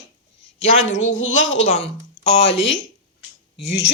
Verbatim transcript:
Yani ruhullah olan âli, yüce